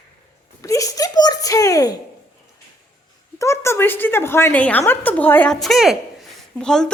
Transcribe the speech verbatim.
বৃষ্টি পড়ছে, তোর তো বৃষ্টিতে ভয় নেই, আমার তো ভয় আছে। বল তো